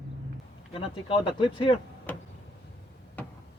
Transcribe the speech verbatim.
Gonna take out the clips here.